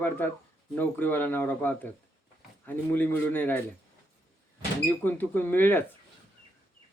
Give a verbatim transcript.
करतात, नोकरीवाला नवरा पाहतात आणि मुली मिळू नाही राहिल्या आणि इकून तिकून मिळल्याच